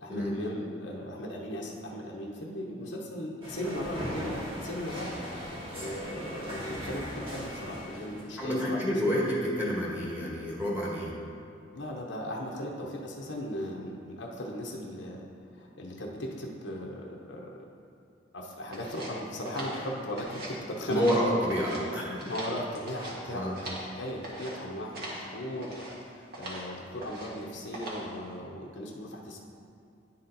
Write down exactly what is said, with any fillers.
أحمد أمين آآ أحمد أمين آسف، أحمد أمين فيلم مسلسل سينما سينما محمد حكيم الفواكه بيتكلم عن إيه؟ يعني الرعب عن إيه؟ لا ده ده أحمد خالد توفيق أساسًا من أكتر الناس اللي اللي كانت بتكتب أف حاجات رعب بصراحة أنا باحب ولكن كنت باتخنق ما وراء الطبيعة. ما وراء الطبيعة آه. أيوه ديّة كان معاهم دكتور آآ دكتور أمراض نفسية وكان اسمه رفعت الس